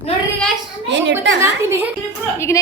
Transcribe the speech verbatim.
ನೋಡ್ರಿ ಗೈಸ್, ಏನ್ ಇಡ್ತಾನ ಈಗ